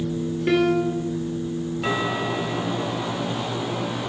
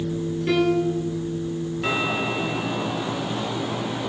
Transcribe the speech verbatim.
(no speech)